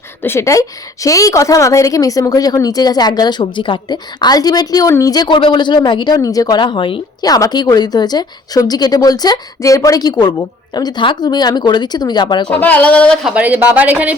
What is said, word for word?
তো সেটাই সেই কথা মাথায় রেখে মিসেস মুখার্জি যখন নিচে গেছে এক গাদা সবজি কাটতে, আলটিমেটলি ও নিজে করবে বলেছিল ম্যাগিটাও নিজে করা হয়নি, কি আমাকেই করে দিতে হয়েছে। সবজি কেটে বলছে যে এরপরে কি করব, আমি যে থাক তুমি আমি করে দিচ্ছি তুমি যা পারো। সবার আলাদা আলাদা খাবার, এই যে বাবার এখানে